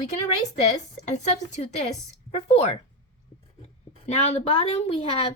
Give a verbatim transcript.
We can erase this and substitute this for four. Now on the bottom we have